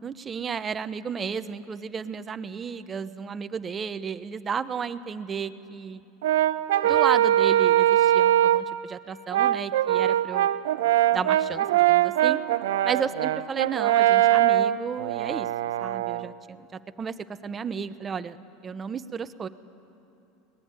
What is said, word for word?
Não tinha, era amigo mesmo, inclusive as minhas amigas, um amigo dele, eles davam a entender que do lado dele existia algum tipo de atração, né, e que era pra eu dar uma chance, digamos assim, mas eu sempre falei: "Não, a gente é amigo e é isso", sabe. Eu já tinha já até conversei com essa minha amiga, falei: "Olha, eu não misturo as coisas".